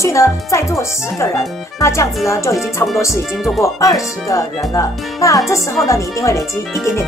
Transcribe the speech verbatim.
去呢再做十个人，那这样子呢就已经差不多是已经做过二十个人了。那这时候呢，你一定会累积一点点